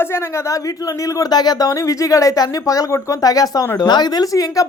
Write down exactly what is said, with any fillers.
కదా వీటిలో నీళ్ళు కూడా తాగేద్దామని విజయ్ గడ్ అయితే అన్ని పగల కొట్టుకొని తాగేస్తా ఉన్నాడు. నాకు తెలిసి ఇంకా